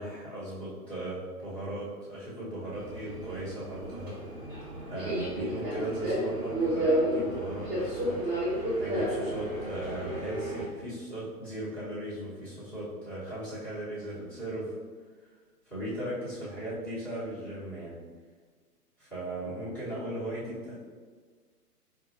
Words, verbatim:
اظبط آه، بهارات، اشوف البهارات ايه الكويسة احطها. آه، بيقولوا كده انزل السوبر ماركت اجيب بهارات، بس اجيب صوصات هيلثي. في صوصات زيرو كالوريز وفي صوصات آه، خمسة كالوريز السيرف. فبقيت اركز في الحاجات دي بسبب الجيم يعني. فممكن اقول هوايتي التانية.